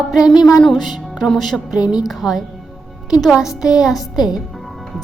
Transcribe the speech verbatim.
প্রেমী মানুষ ক্রমশ প্রেমিক হয়, কিন্তু আস্তে আস্তে